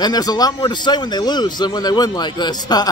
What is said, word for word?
And there's a lot more to say when they lose than when they win like this.